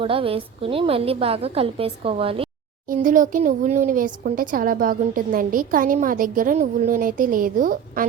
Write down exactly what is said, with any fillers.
కూడా వేసుకుని మళ్ళీ బాగా కలిపేసుకోవాలి. ఇందులోకి నువ్వుల నూనె వేసుకుంటే చాలా బాగుంటుందండి, కానీ మా దగ్గర నువ్వుల నూనె అయితే లేదు.